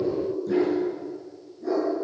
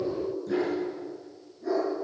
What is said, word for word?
(no speech)